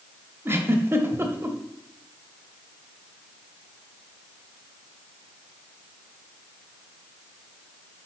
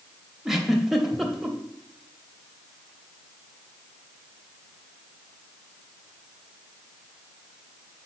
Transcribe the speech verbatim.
(no speech)